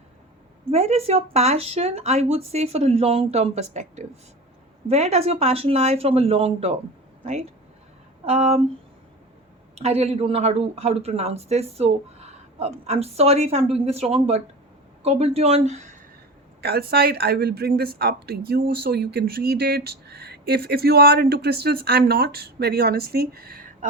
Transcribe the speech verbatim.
Where is your passion? I would say for a long term perspective. Where does your passion lie from a long term, right? Um, I really don't know how to how to pronounce this, so um, I'm sorry if I'm doing this wrong, but Cobaltion calcite, I will bring this up to you so you can read it. If if you are into crystals, I'm not, very honestly.